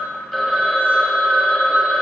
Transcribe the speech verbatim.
(no speech)